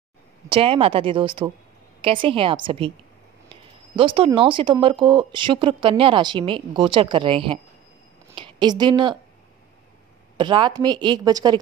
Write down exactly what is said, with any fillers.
जय माता दी दोस्तों, कैसे हैं आप सभी। दोस्तों नौ सितंबर को शुक्र कन्या राशि में गोचर कर रहे हैं। इस दिन रात में एक बजकर